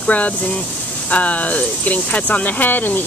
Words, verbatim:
scrubs and uh, getting pets on the head and the